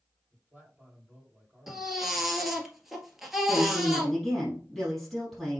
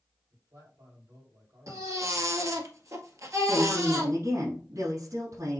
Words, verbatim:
There's the man again. Billy's still playing.